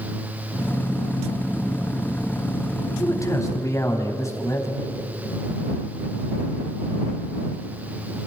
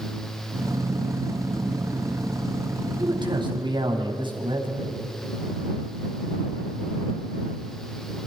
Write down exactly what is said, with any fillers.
To attest the reality of this philanthropy,